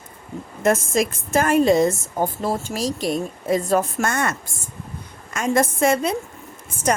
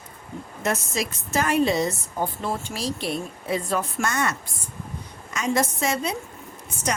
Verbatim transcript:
The sixth stylus of note-making is of maps, and the seventh stylus